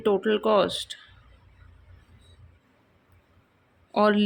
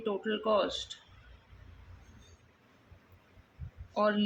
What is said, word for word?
total cost or